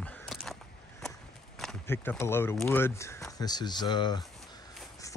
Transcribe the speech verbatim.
We picked up a load of wood. This is uh,